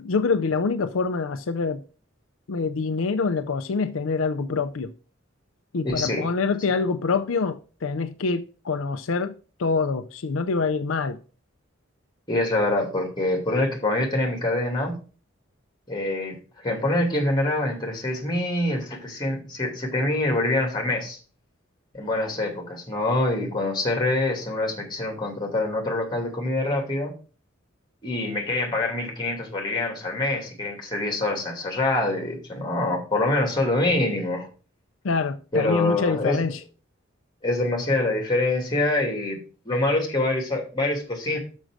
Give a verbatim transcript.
Yo creo que la única forma de hacer eh, dinero en la cocina es tener algo propio. Y Y para sí, ponerte sí. algo propio, tenés que conocer todo, si no te va a ir mal. Y es la verdad, porque poner que cuando yo tenía mi cadena, eh, que poner que yo generaba entre seis mil y siete mil bolivianos al mes, en buenas épocas, ¿no? Y cuando cerré, esta una vez me quisieron contratar en otro local de comida rápida y me querían pagar mil quinientos bolivianos al mes y querían que esté diez horas encerrado. Y he dicho, no, por lo menos sueldo mínimo. Claro, tenía mucha Pero es, diferencia. es demasiada la diferencia y lo malo es que varios, varios cocinan.